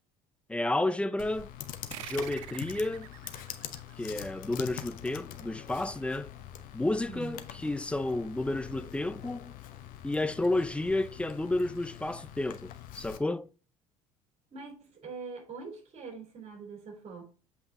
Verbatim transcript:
É álgebra, geometria, que é números no tempo, no espaço, né? Música, que são números no tempo, e astrologia, que é números no espaço-tempo, sacou? Mas é, onde que era ensinado dessa forma?